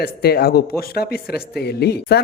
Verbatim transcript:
ರಸ್ತೆ ಹಾಗೂ post office ರಸ್ತೆಯಲ್ಲಿ